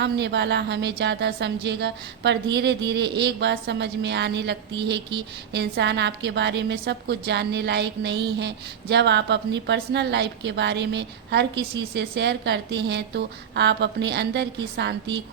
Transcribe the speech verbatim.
सामने वाला हमें ज़्यादा समझेगा, पर धीरे धीरे एक बात समझ में आने लगती है कि इंसान आपके बारे में सब कुछ जानने लायक नहीं है। जब आप अपनी पर्सनल लाइफ के बारे में हर किसी से शेयर करते हैं तो आप अपने अंदर की शांति